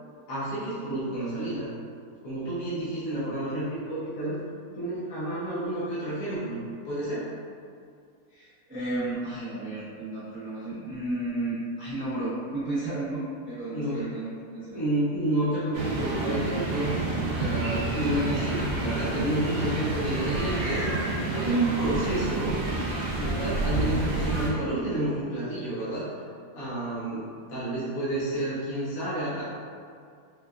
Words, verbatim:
hace que se produzca una salida. Como tú bien dijiste en la programación energética hospitales, tienes a mano alguno que otro ejemplo, ¿puede ser? Em, ay, a ver, en la programación. Mm, ay, no, bro. No pensar uno, pero no Ok, estoy tan pensando. mm, no te preocupes, por ejemplo, ah, una cocina, ¿verdad? Tenemos un ejemplo de ingredientes, de un proceso, ¿verdad? Alguien está cocinando, pero hoy tenemos un platillo, ¿verdad? Am, tal vez puede ser, quién sabe,